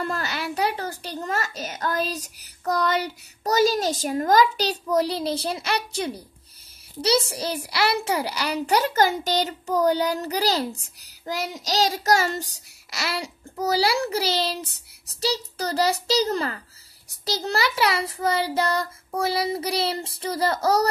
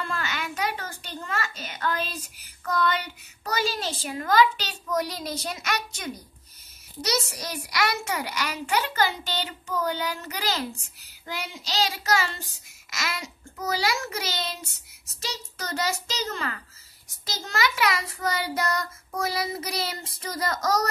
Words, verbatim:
and Thetostigma is called pollination. What is pollination actually? This is anther. Anther contain pollen grains. When air comes and pollen grains stick to the stigma. Stigma transfer the pollen grains to the ovary.